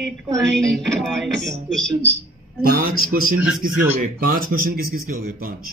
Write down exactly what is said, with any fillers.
पांच क्वेश्चन किस किस के हो गए? पांच क्वेश्चन किस किस के हो गए? पांच